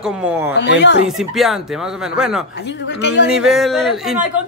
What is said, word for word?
como, como en yo. Principiante, más o menos. Bueno, nivel...